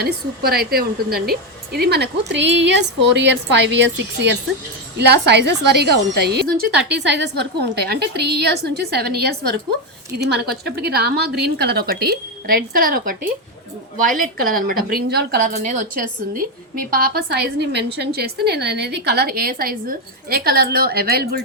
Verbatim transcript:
కానీ సూపర్ అయితే ఉంటుందండి. ఇది మనకు three years four years five years six years ఇలా సైజెస్ వరీగా ఉంటాయి. నుంచి థర్టీ సైజెస్ వరకు ఉంటాయి. అంటే త్రీ ఇయర్స్ నుంచి సెవెన్ ఇయర్స్ వరకు. ఇది మనకు వచ్చేటప్పటికి రామా గ్రీన్ కలర్ ఒకటి, రెడ్ కలర్ ఒకటి, వైలెట్ కలర్ అనమాట. బ్రింజాల్ కలర్ అనేది వచ్చేస్తుంది. మీ పాప సైజ్ని మెన్షన్ చేస్తే నేను అనేది కలర్ ఏ సైజు ఏ కలర్లో అవైలబుల్